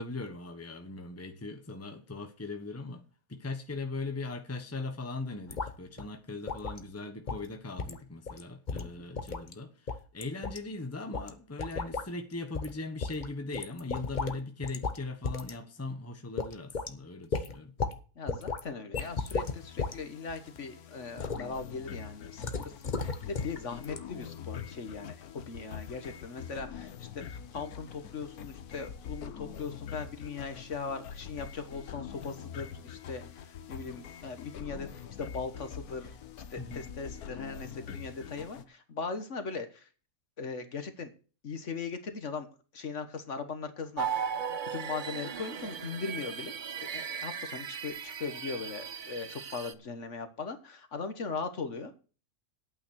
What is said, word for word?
Biliyorum abi ya, bilmiyorum, belki sana tuhaf gelebilir ama birkaç kere böyle bir arkadaşlarla falan denedik. Böyle Çanakkale'de falan güzel bir koyda kaldıydık mesela, e, çadırda. Eğlenceliydi de ama böyle hani sürekli yapabileceğim bir şey gibi değil, ama yılda böyle bir kere iki kere falan yapsam hoş olabilir aslında, öyle düşünüyorum. Ya zaten öyle ya, sürekli sürekli illaki bir e, daral gelir yani, sıkıntısız. Bir de bir zahmetli bir spor şey yani, hobi yani gerçekten. Mesela işte kampını topluyorsun, işte tulumunu topluyorsun falan, bir dünya eşya var. Kışın yapacak olsan sopasıdır, işte ne bileyim bir dünya de işte baltasıdır, işte testeresidir, her neyse bir dünya detayı var. Bazısına böyle e, gerçekten iyi seviyeye getirdiği için adam şeyin arkasına, arabanın arkasına bütün malzemeleri koyuyor, indirmiyor bile. İşte hafta sonu çıkıyor, çıkabiliyor böyle e, çok fazla düzenleme yapmadan. Adam için rahat oluyor.